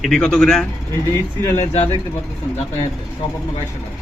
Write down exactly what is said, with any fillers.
এটি কত করে? এটি সিরিয়ালে যা দেখতে পাচ্ছেন যাতায়াতে সব আপনার বাইশশো টাকা।